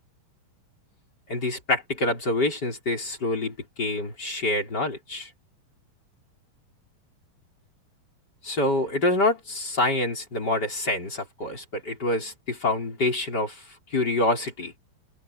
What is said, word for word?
And these practical observations, they slowly became shared knowledge. So it was not science in the modest sense, of course, but it was the foundation of curiosity